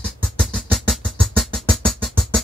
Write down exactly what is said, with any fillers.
(no speech)